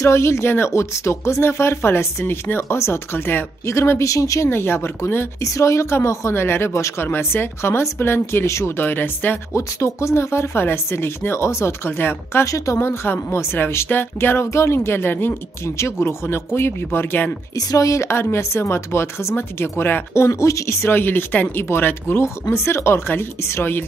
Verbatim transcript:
Isroil yana o'ttiz to'qqiz nafar falastinlikni ozod qildi. yigirma beshinchi noyabr kuni Isroil qamoqxonalari boshqarmasi Hamas bilan kelishuv doirasida o'ttiz to'qqiz nafar falastinlikni ozod qildi. Qarshi tomon ham mos ravishda garovga olinganlarning ikkinchi guruhini qo'yib yuborgan. Isroil armiyasi matbuot xizmatiga ko'ra, o'n uch isroillikdan iborat guruh Misr orqali Isroilga